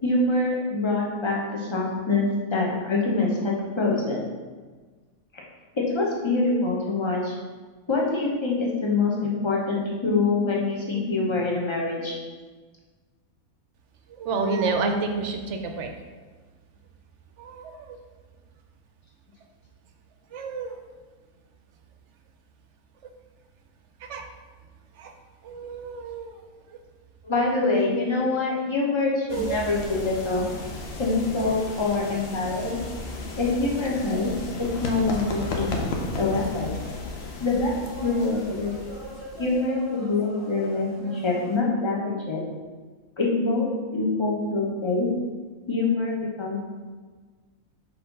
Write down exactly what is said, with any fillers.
Humor brought back the softness that arguments had frozen. It was beautiful to watch. What do you think is the most important rule when using humor in a marriage? Well, you know, I think we should take a break. By the way, you know what? Humor should never be little, simple, or embarrassing. If humor hurts, it's no longer a weapon. The best rule is humor should make the relationship, not damage it. If both people feel safe, humor becomes